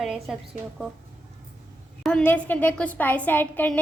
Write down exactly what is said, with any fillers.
पड़े सब्जियों को। हमने इसके अंदर कुछ स्पाइस ऐड करने